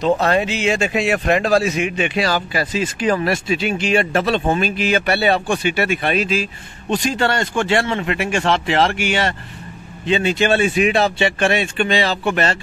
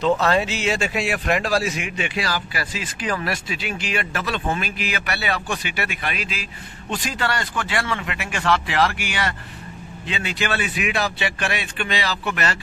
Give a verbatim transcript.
तो आए जी, ये देखें, ये फ्रंट वाली सीट देखें आप कैसी इसकी हमने स्टिचिंग की है, डबल फोमिंग की है। पहले आपको सीटें दिखाई थी, उसी तरह इसको जेन्युइन फिटिंग के साथ तैयार किया है। ये नीचे वाली सीट आप चेक करें, इसके में आपको बैक